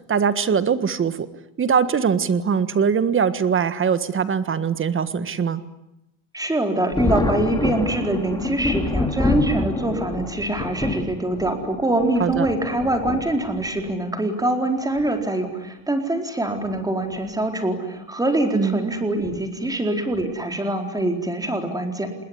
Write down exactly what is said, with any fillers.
大家吃了都不舒服。遇到这种情况，除了扔掉之外，还有其他办法能减少损失吗？是有的，遇到怀疑变质的有机食品，最安全的做法呢，其实还是直接丢掉。不过密封未开、外观正常的食品呢，可以高温加热再用，但风险啊不能够完全消除。合理的存储以及及时的处理才是浪费减少的关键。